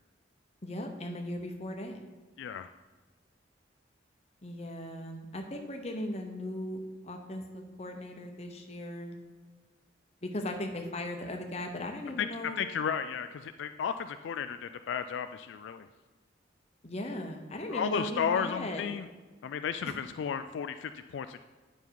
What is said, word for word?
Yep, and the year before that. Yeah, I think we're getting a new offensive coordinator this year because I think they fired the other guy, but I didn't I even think I think know. you're right, yeah, 'cause the offensive coordinator did a bad job this year, really. Yeah, I didn't All even know those he's stars on the bad. team, I mean, they should have been scoring forty, fifty points a